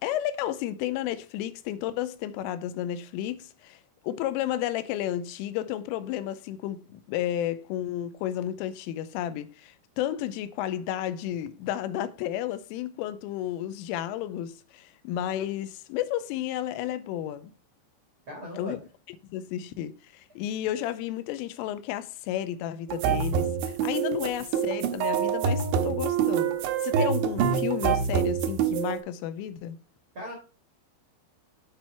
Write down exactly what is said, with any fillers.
É legal, assim, tem na Netflix, tem todas as temporadas da Netflix. O problema dela é que ela é antiga, eu tenho um problema, assim, com, é, com coisa muito antiga, sabe? Tanto de qualidade da, da tela, assim, quanto os diálogos, mas mesmo assim ela, ela é boa. Eu Caramba! recomendo você assistir. E eu já vi muita gente falando que é a série da vida deles. Ainda não é a série da minha vida, mas tô gostando. Você tem algum filme ou série, assim, que marca a sua vida? Cara,